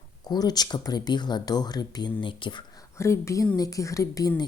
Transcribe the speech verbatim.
Курочка прибігла до грибінників. Грибінники, грибінники,